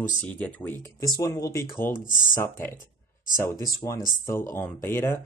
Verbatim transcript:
C get weak. This one will be called Subtet. So this one is still on beta.